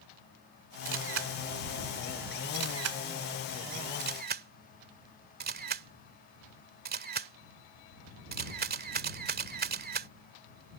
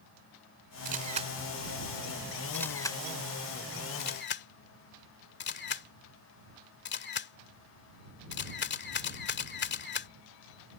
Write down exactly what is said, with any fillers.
(no speech)